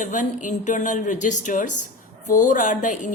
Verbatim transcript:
seven internal registers. Four are the